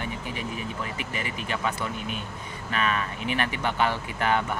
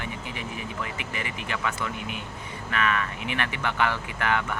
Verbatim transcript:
banyaknya janji-janji politik dari tiga paslon ini. Nah, ini nanti bakal kita bahas